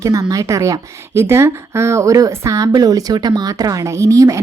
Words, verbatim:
എനിക്ക് നന്നായിട്ടറിയാം ഇത് ഒരു സാമ്പിൾ ഒളിച്ചോട്ടം മാത്രമാണ്. ഇനിയും